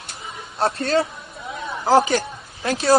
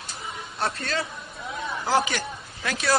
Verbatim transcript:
Up here? Okay, thank you.